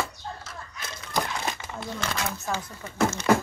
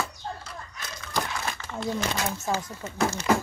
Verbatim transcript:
Ayun, maraming sa support din.